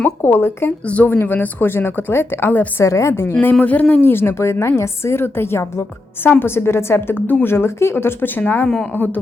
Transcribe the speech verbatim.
Смаколики. Ззовні вони схожі на котлети, але всередині неймовірно ніжне поєднання сиру та яблук. Сам по собі рецептик дуже легкий, отож починаємо готувати.